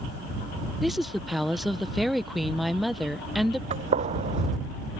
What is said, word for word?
This is the palace of the Fairy Queen, my mother, and the